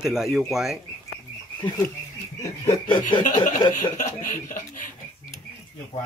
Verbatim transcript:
Thì là yêu quái. Yêu quái.